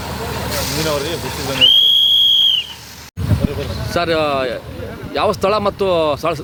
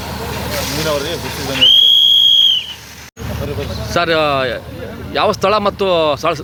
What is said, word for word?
ನೀರಾವರಿಗೆ ಬಿಸಿಲು ಸರ್ ಯಾವ ಸ್ಥಳ ಮತ್ತು